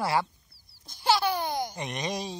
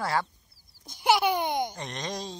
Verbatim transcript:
หน่อยครับเฮ้ย